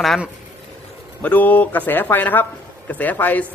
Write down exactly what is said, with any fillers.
นั้นมาดูกระแสไฟนะครับกระแสไฟ